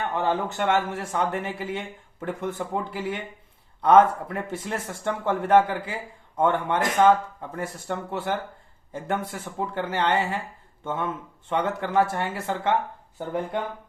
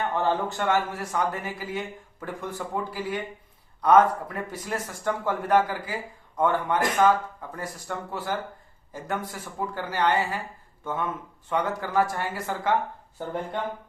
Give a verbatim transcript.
और आलोक सर आज मुझे साथ देने के लिए, बड़े फुल सपोर्ट के लिए, आज अपने पिछले सिस्टम को अलविदा करके और हमारे साथ अपने सिस्टम को सर एकदम से सपोर्ट करने आए हैं। तो हम स्वागत करना चाहेंगे सर का। Sir welcome.